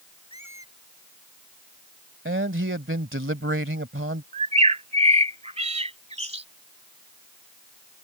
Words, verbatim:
And he had been deliberating upon